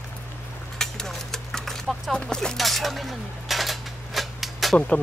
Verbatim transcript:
지금 꽉 차온 거 정말 처음 있는 일이야. 손 좀